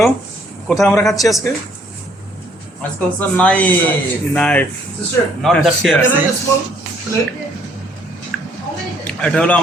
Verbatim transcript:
কোথায় আমরা খাচ্ছি আজকে? আজকে হচ্ছে নাইফ নাইফ নট দ্যাট এটা হলো